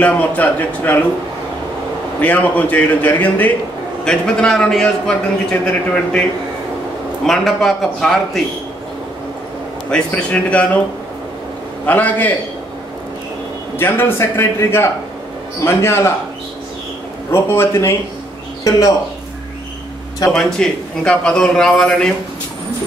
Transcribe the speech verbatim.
జిల్లా మోర్చా అధ్యక్షురాలు నియామకం చేయడం జరిగింది. గజపతినగరం నియోజకవర్గానికి చెందినటువంటి మండపాక భారతి వైస్ ప్రెసిడెంట్ గాను, అలాగే జనరల్ సెక్రటరీగా మన్యాల రూపవతిని మంచి ఇంకా పదవులు రావాలని